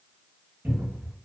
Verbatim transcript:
(no speech)